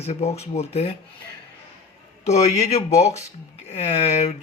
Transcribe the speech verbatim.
इसे बॉक्स बोलते हैं। तो ये जो बॉक्स